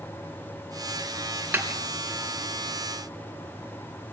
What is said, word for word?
(no speech)